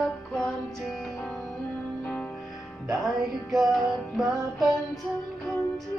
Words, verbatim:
ความจริงได้แค่เกิดมาเป็นทั้งคนที่